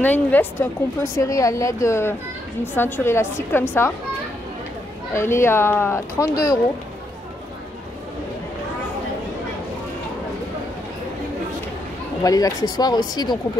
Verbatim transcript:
On a une veste qu'on peut serrer à l'aide d'une ceinture élastique comme ça. Elle est à trente-deux euros. On voit les accessoires aussi, donc on peut